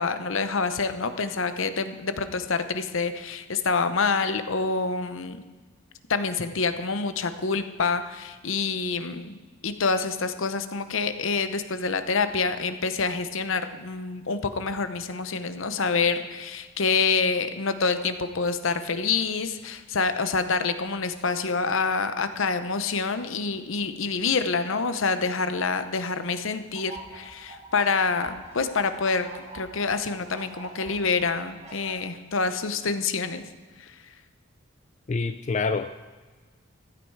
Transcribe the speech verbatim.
no lo dejaba hacer, ¿no? Pensaba que de, de pronto estar triste estaba mal o mm, también sentía como mucha culpa y, y todas estas cosas como que eh, después de la terapia empecé a gestionar mm, un poco mejor mis emociones, ¿no? Saber que no todo el tiempo puedo estar feliz, o sea, darle como un espacio a, a cada emoción y, y, y vivirla, ¿no? O sea, dejarla, dejarme sentir para, pues, para poder, creo que así uno también como que libera eh, todas sus tensiones. Sí, claro.